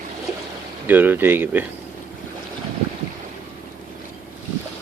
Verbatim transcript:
Görüldüğü gibi.